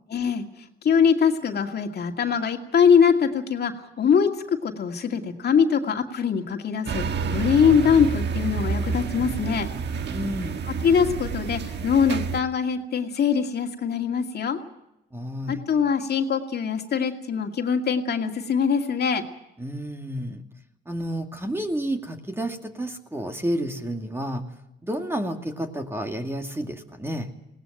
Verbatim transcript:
ええ、急にタスクが増えて頭がいっぱいになった時は、思いつくことをすべて紙とかアプリに書き出すブレインダンプっていうのが役立ちますね。うん。書き出すことで脳の負担が減って整理しやすくなりますよ。はい。あとは深呼吸やストレッチも気分転換におすすめですね。うーん。あの、紙に書き出したタスクを整理するには、どんな分け方がやりやすいですかね？